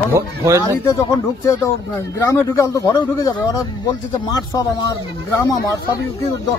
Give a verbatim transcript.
বাড়িতে যখন ঢুকছে তো গ্রামে ঢুকে তো ঘরেও ঢুকে যাবে। ওরা বলছে যে মাঠ সব আমার, গ্রাম আমার, সবই